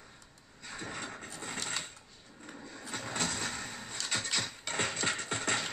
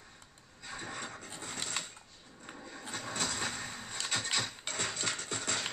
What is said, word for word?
(no speech)